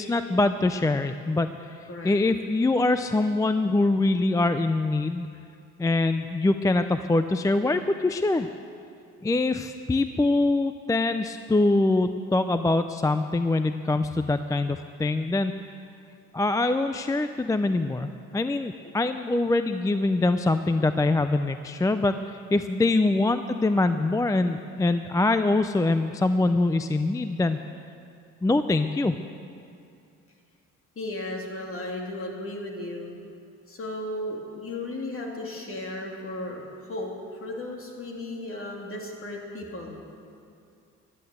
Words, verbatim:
it's not bad to share it, but i- if you are someone who really are in need and you cannot afford to share, why would you share? If people tends to talk about something when it comes to that kind of thing, then I I won't share it to them anymore. I mean, I'm already giving them something that I have an extra, but if they want to demand more and and I also am someone who is in need, then no thank you. Yes, well, I do agree with you. So you really have to share for hope for those really um, desperate people.